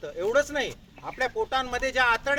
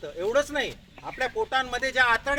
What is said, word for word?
एवढंच नाही, आपल्या पोटांमध्ये ज्या आतड्या